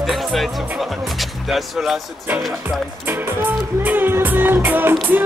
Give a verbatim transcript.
Der seid so fun. Das verlasst jetzt ja nicht.